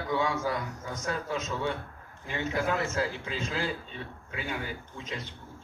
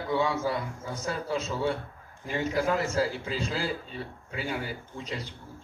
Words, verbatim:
Дякую вам за, за все те, що ви не відказалися і прийшли, і прийняли участь у